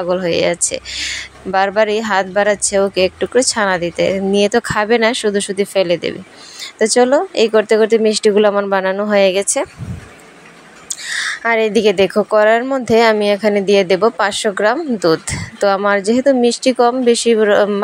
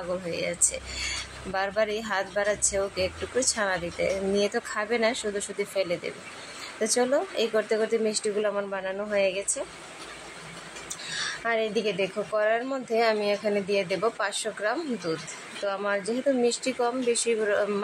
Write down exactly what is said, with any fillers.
পাগল হয়ে যাচ্ছে, বারবারই হাত বাড়াচ্ছে ওকে একটু করে ছানা দিতে, নিয়ে তো খাবে না, শুধু শুধু ফেলে দেবে। তো চলো এই করতে করতে মিষ্টিগুলো আমার বানানো হয়ে গেছে। আর এদিকে দেখো কড়ার মধ্যে আমি এখানে দিয়ে দেব পাঁচশো গ্রাম দুধ। তো আমার যেহেতু মিষ্টি কম বেশি